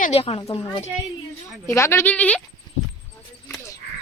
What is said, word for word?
દેખાણો તમને એ વાગડ બિલ્લી છે